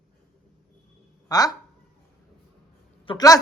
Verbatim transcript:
हा तुटलाच?